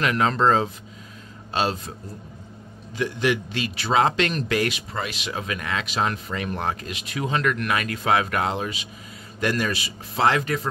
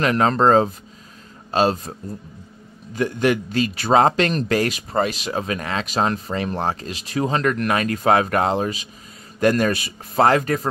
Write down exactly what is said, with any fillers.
a number of of the the the dropping base price of an Axon frame lock is two hundred ninety-five dollars. Then there's five different